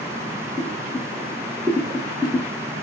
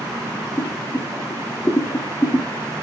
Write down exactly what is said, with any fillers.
(no speech)